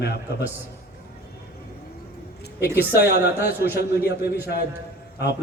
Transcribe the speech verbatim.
मैं आपका बस एक किस्सा याद आता है, सोशल मीडिया पे भी शायद आप